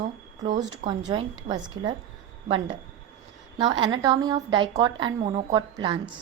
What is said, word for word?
closed conjoint vascular bundle. Now anatomy of dicot and monocot plants.